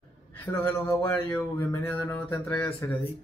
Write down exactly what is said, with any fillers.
Hello, hello, how are you? Bienvenidos de nuevo a esta entrega de Seriadicto.